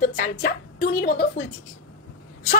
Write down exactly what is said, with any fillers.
তো চাঞ্চা টুনির মতো ফুলছিস।